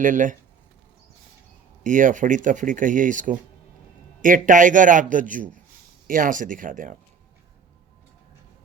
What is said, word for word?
ले ले, ये अफड़ी तफड़ी कहिए इसको, ए टाइगर ऑफ द जू, यहाँ से दिखा दें आप।